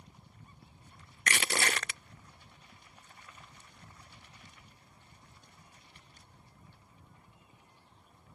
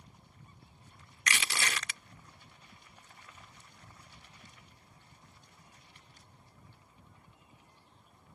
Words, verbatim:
(no speech)